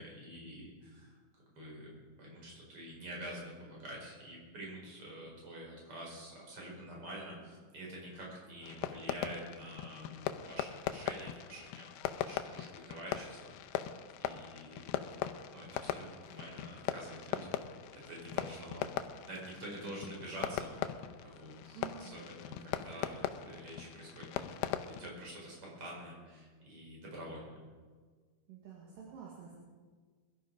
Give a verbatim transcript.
и как бы поймут, что ты не обязан им помогать, и примут, э, твой отказ абсолютно нормально, и это никак не повлияет на ваши отношения, отношения ваших дружбы и товарищества. И, ну, это абсолютно нормально отказывать людям. Это не должно, на это никто не должен обижаться. Вот. Особенно, когда речь происходит, идет про что-то спонтанное и добровольное. Да, согласна.